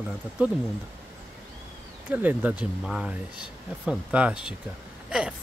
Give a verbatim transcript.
Todo mundo. Que linda demais. É fantástica. É